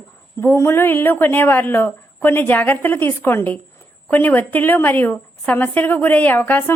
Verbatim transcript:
భూములు, ఇల్లు కొనేవారిలో కొన్ని జాగ్రత్తలు తీసుకోండి. కొన్ని ఒత్తిళ్లు మరియు సమస్యలకు గురయ్యే అవకాశం